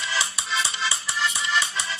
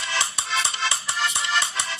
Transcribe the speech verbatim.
(no speech)